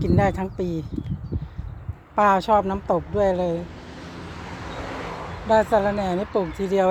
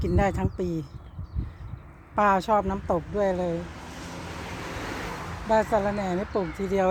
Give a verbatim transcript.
กินได้ทั้งปีป้าชอบน้ำตกด้วยเลยได้สะระแหน่นี่ปลูกทีเดียว